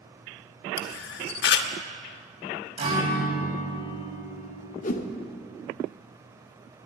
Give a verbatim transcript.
(no speech)